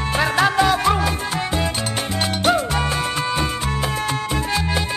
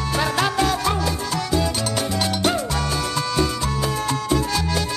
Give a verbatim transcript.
Fernando Cruz.